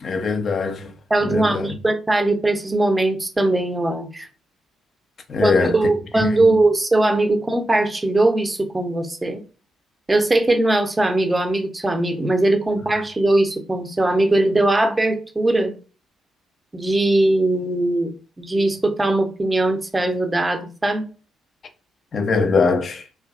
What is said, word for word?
É verdade, É é o de um verdade. amigo estar ali para esses momentos também, eu acho. É, Quando, tem- quando o seu amigo compartilhou isso com você, eu sei que ele não é o seu amigo, é o amigo do seu amigo, mas ele compartilhou isso com o seu amigo, ele deu a abertura de, de escutar uma opinião, de ser ajudado, sabe? é verdade.